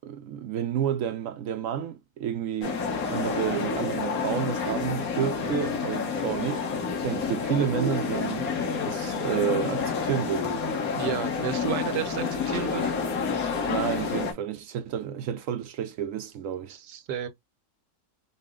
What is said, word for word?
wenn nur der, der Mann irgendwie andere, andere Frauen das haben dürfte, aber die Frau nicht. Also ich kenne für viele Männer, die das äh, akzeptieren würden. Ja, wärst du einer, der das akzeptieren würde? Nein, auf jeden Fall nicht. Ich hätte, ich hätte voll das schlechte Gewissen, glaube ich. Safe.